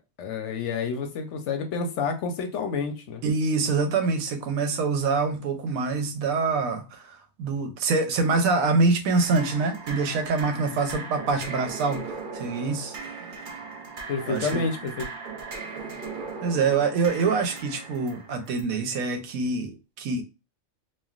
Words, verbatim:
Ah, e aí você consegue pensar conceitualmente, né? Isso, exatamente. Você começa a usar um pouco mais da do ser, ser mais a, a mente pensante, né? E deixar que a máquina faça a parte braçal. Seria isso? Eu acho que. Perfeitamente, perfeito. Pois é, eu, eu, eu acho que, tipo, a tendência é que, que